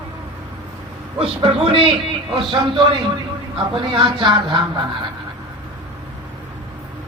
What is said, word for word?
उस प्रभु ने और संतों ने अपने यहाँ चार धाम बना रखा।